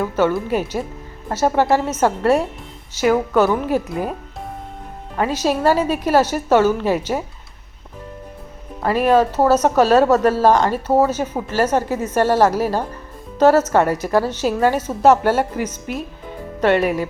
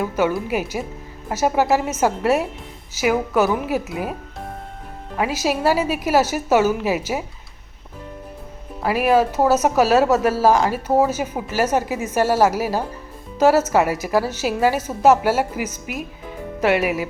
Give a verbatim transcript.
शेव तळून घ्यायचे. अशा प्रकारे मी सगळे शेव करून घेतले आणि शेंगदाणे देखील असेच तळून घ्यायचे. आणि थोडासा कलर बदलला आणि थोडेसे फुटल्यासारखे दिसायला लागले ना तरच काढायचे, कारण शेंगदाणे सुद्धा आपल्याला क्रिस्पी तळलेले